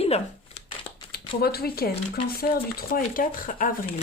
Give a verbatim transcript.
Pour votre week-end, Cancer du trois et quatre avril.